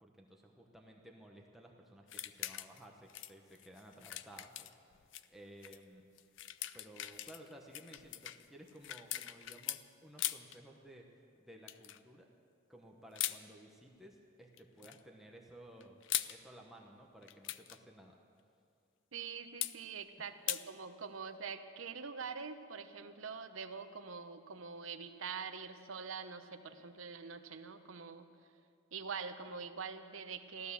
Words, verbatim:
porque entonces justamente molesta a las personas que sí se van a bajar, se, se, se quedan atravesadas. Eh, pero claro, o sea, sígueme diciendo, si quieres como, como digamos unos consejos de, de la cultura, como para cuando visites este, puedas tener eso, eso a la mano, ¿no? Para que no te pase nada. Sí, sí, sí, exacto. Como, como, o sea, ¿qué lugares, por ejemplo, debo como, como evitar ir sola, no sé, por ejemplo, en la noche, ¿no? Como igual, como igual de, de qué